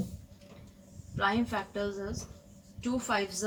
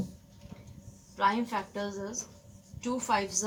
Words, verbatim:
Prime factors is two fives